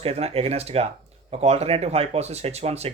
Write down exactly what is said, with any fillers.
ఏదైనా ఎగనెస్ట్గా ఒక alternative hypothesis H one